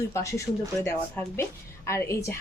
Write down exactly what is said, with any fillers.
দুই পাশে সুন্দর করে দেওয়া থাকবে। আর এই যে